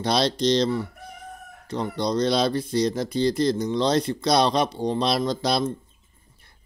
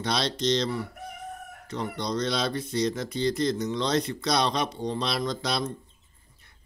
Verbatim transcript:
ท้ายเกมช่วงต่อเวลาพิเศษนาทีที่หนึ่งร้อยสิบเก้าครับโอมานมาตาม